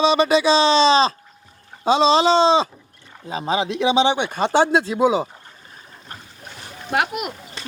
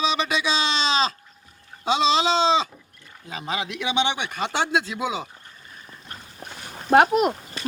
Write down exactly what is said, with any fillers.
બટેકા હાલો હાલો. મારા દીકરા મારા કોઈ ખાતા જ નથી. બોલો બાપુ